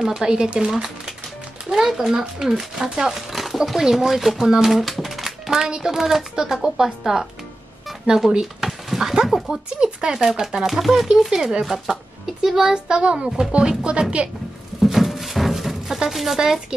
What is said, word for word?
また入れてます。ぐらいかな。うん。あ、じゃあ、奥にもう一個粉もん。前に友達とタコパした名残。あ、タコこっちに使えばよかったな。たこ焼きにすればよかった。一番下はもうここ一個だけ。私の大好き